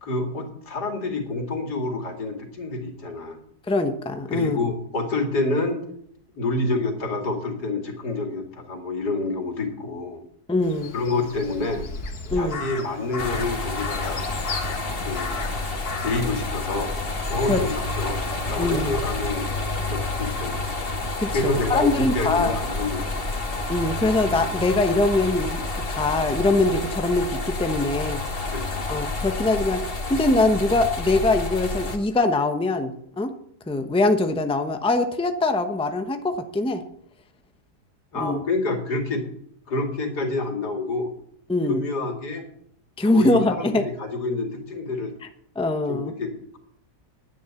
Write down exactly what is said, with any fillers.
그 어, 사람들이 공통적으로 가지는 특징들이 있잖아. 그러니까. 응. 그리고 어떨 때는 논리적이었다가 또 어떨 때는 즉흥적이었다가 뭐 이런 경우도 있고 응. 그런 것 때문에 응. 자기에 맞는 거를 거기다가 그 대입을 시켜서 어, 너무 그렇지. 좋죠. 라고 응. 생각하는 것도 있잖아. 그래서 그치. 내가 사람들은 다, 오픈되어지나 그런 음, 그래서 나, 내가 이런 면이 다, 이런 면도 있고 저런 면도 있기 때문에, 그렇지. 어, 그렇긴 하지만, 근데 난 누가, 내가 이거에서 이가 나오면, 어? 그 외향적이다 나오면, 아, 이거 틀렸다라고 말은 할 것 같긴 해. 아, 음, 그러니까 그렇게 그렇게까지는 안 나오고 음, 교묘하게 모든 사람들이 교묘하게. 가지고 있는 특징들을 좀 어, 이렇게